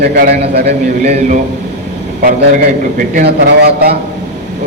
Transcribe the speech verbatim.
ఎక్కడైనా సరే మీ విలేజ్లో ఫర్దర్గా ఇప్పుడు పెట్టిన తర్వాత